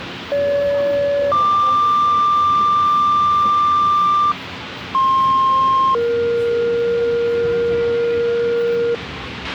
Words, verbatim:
(no speech)